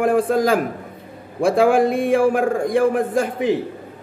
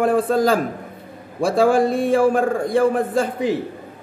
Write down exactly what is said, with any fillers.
alaihi wasallam wa tawalli yaumar yaumaz zahfi